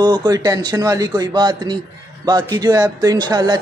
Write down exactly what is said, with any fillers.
तो कोई टेंशन वाली कोई बात नहीं। बाकी जो है अब तो इंशाल्लाह